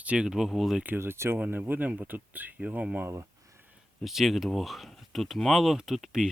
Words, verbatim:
цих двох вуликів. За цього не будемо, бо тут його мало. З цих двох. Тут мало, тут